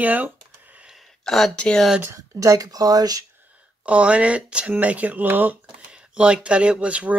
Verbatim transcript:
video, I did decoupage on it to make it look like that it was real.